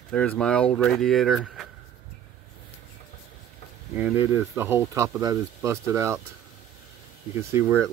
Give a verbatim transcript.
There's my old radiator. And it is, the whole top of that is busted out. You can see where it